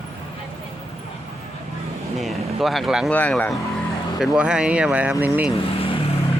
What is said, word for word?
นี่ตัวหักหลังตัวหักหลังเป็นวัวให้เงี้ยไปครับนิ่งๆ